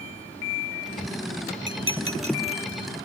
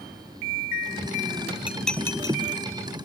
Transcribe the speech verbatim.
(no speech)